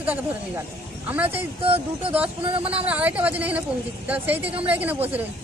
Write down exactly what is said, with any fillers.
তাকে ধরে নিয়ে গেল। আমরা চাই তো দুটো দশ পনেরো মানে আমরা আড়াইটা বাজে এখানে পৌঁছেছি, সেই থেকে আমরা এখানে বসে রয়েছি।